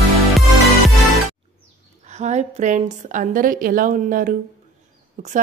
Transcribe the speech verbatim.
Hi friends, అందరూ ఎలా ఉన్నారు? ఒకసారి